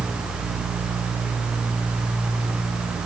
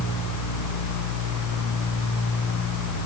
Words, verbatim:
(no speech)